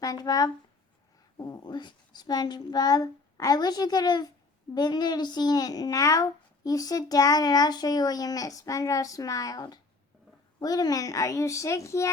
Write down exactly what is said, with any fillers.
SpongeBob. SpongeBob, I wish you could have been there to see it. Now you sit down and I'll show you what you missed. SpongeBob smiled. Wait a minute, are you sick? He asked.